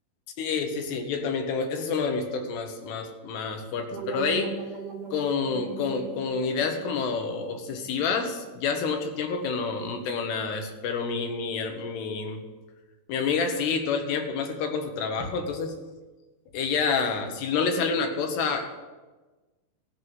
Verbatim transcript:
Sí, sí, sí, yo también tengo, ese es uno de mis toques más, más, más fuertes, pero de ahí, con, con, con ideas como obsesivas, ya hace mucho tiempo que no, no tengo nada de eso, pero mi, mi, mi, mi amiga sí, todo el tiempo, más que todo con su trabajo, entonces ella, si no le sale una cosa,